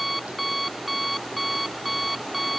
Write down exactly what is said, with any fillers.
(no speech)